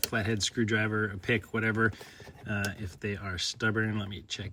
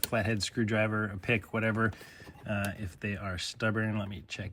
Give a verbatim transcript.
flathead screwdriver, a pick, whatever. Uh, if they are stubborn, let me check